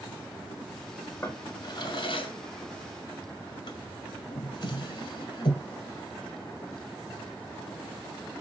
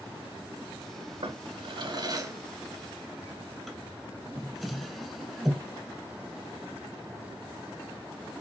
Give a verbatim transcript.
(no speech)